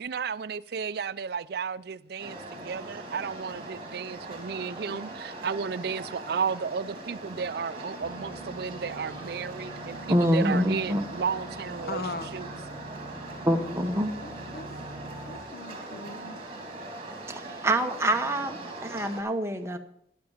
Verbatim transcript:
You know how when they tell y'all that like y'all just dance together? I don't want to just dance with me and him. I want to dance with all the other people that are amongst the women that are married and people that are in long-term relationships. I I have my wig up.